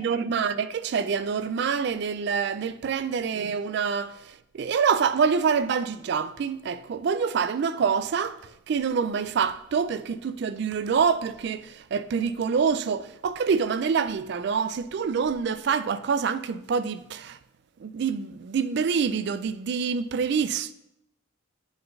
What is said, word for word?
normale, che c'è di anormale nel, nel prendere una... E allora fa, voglio fare bungee jumping, ecco, voglio fare una cosa che non ho mai fatto, perché tutti a dire no, perché è pericoloso. Ho capito, ma nella vita, no? Se tu non fai qualcosa anche un po' di, di, di brivido, di, di imprevisto,